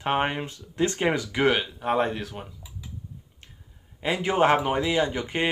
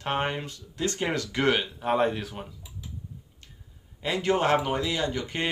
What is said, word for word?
times. This game is good. I like this one. Angel, I have no idea. Angel Kid.